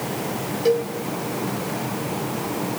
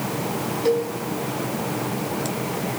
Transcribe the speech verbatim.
(no speech)